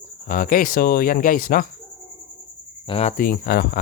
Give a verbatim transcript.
Okay, so yan guys, no? Ang ating ano